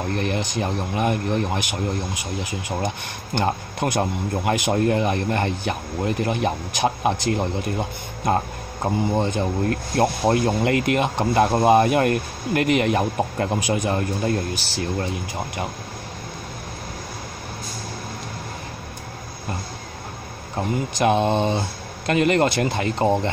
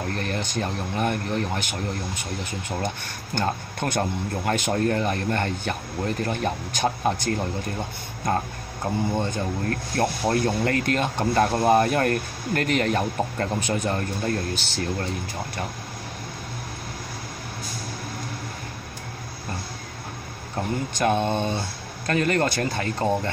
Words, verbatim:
水嘅嘢先有用啦。如果用喺水，我用水就算數啦。啊，通常唔用喺水嘅，例如咩係油嗰啲咯，油漆啊之類嗰啲咯。啊，咁我就會用可以用呢啲咯。咁但係佢話因為呢啲嘢有毒嘅，咁所以就用得越嚟越少㗎啦。現在就啊，咁就跟住呢個全睇過嘅。